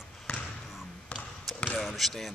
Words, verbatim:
Um, you gotta understand